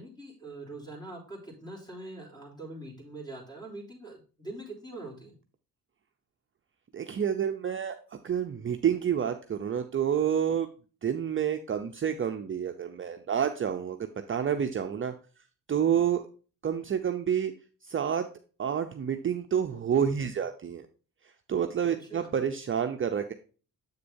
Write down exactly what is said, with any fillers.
यानी कि अ, रोज़ाना आपका कितना समय आमतौर पे मीटिंग में जाता है और मीटिंग दिन में कितनी बार होती है? देखिए, अगर मैं अगर मीटिंग की बात करूँ ना, तो दिन में कम से कम भी अगर मैं ना चाहूँ, अगर बताना भी चाहूँ ना, तो कम से कम भी सात आठ मीटिंग तो हो ही जाती हैं। तो मतलब इतना अच्छा। परेशान कर रखा है